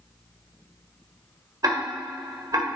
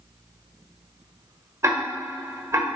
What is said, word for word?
(no speech)